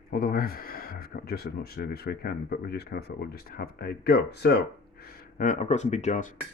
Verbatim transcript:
Although I've, I've got just as much to do this weekend, but we just kind of thought we'll just have a go. So, uh, I've got some big jars.